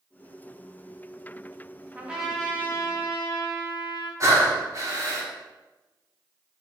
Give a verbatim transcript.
(no speech)